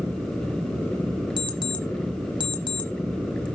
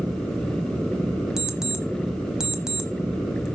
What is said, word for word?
(no speech)